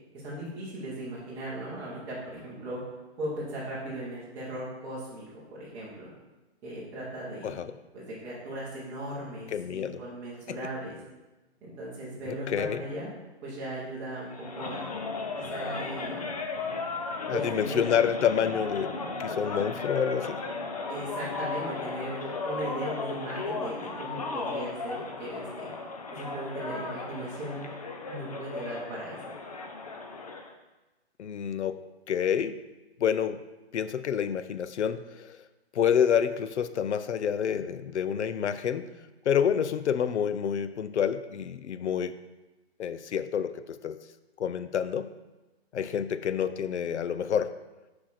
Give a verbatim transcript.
que son difíciles de imaginar, ¿no? Ahorita, por ejemplo, puedo pensar rápido en el terror cósmico, por ejemplo, que trata de, Ajá, pues, de criaturas qué enormes, miedo. inconmensurables. Entonces, verlo en Okey, pantalla, pues ya ayuda un poco a, quizá, eh, a dimensionar el tamaño de quizá un monstruo o algo así. exactamente, tener una idea, una imagen de de cómo podría ser, porque ves que que simplemente la imaginación no puede dar para eso. Mm, okey. Bueno, pienso que la imaginación puede dar incluso hasta más allá de de de una imagen, pero bueno, es un tema muy muy puntual y y muy, eh, cierto lo que tú estás comentando. Hay gente que no tiene, a lo mejor,